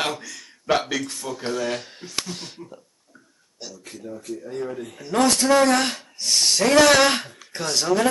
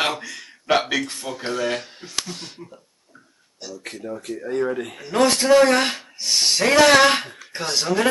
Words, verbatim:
That big fucker there. Okay, okay. Are you ready? Nice to know ya. See you later. Cause I'm gonna.